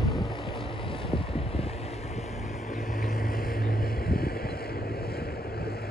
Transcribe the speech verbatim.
(no speech)